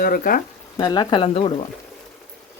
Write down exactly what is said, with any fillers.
ஒருக்கா நல்லா கலந்து விடுவோம்.